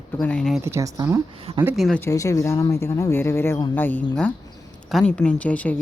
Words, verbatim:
కరెక్ట్గా నేనైతే చేస్తాను. అంటే దీనిలో చేసే విధానం అయితే కన్నా వేరే వేరేగా ఉన్నాయి ఇంకా, కానీ ఇప్పుడు నేను చేసే